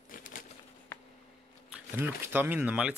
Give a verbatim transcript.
Den luktar minnemar litt